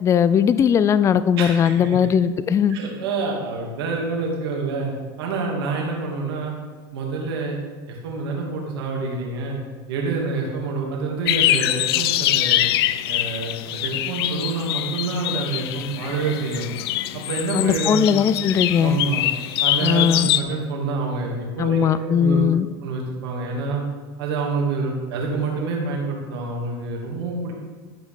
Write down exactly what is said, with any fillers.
இந்த விடுதியிலலாம் நடக்கும் பாருங்க, அந்த மாதிரி இருக்கு. அ அப்படிதான் இருக்கும்னு வச்சுக்கோங்களேன். ஆனா நான் என்ன பண்ணுவேன்னா, முதல்ல எஃப்எம் தானே போட்டு சாவடிக்கிறீங்க. எடு அந்த எஃப்எம்மோட அது வந்து அந்த எஃப்எம்க்கு அந்த அ ஹெட்ஃபோன் சொருகுனா மட்டும் தான் அதில அந்த எஃப்எம் பாடவே செய்யும். அப்ப என்ன அந்த ஃபோன்ல பண்ணிடுவாங்கன்னா தானே சொல்றீங்க? ஆமா. அந்த ஆ. பட்டன் ஃபோன் தான் அவங்க எப்பவுமே ஆமா. ஒரு ம். ஒண்ணு வச்சுப்பாங்க. ஏன்னா, அது அவங்களுக்கு அதுக்கு மட்டுமே பயன்படுத்தும். அவங்களுக்கு ரொம்பவும் புடிக்கும்.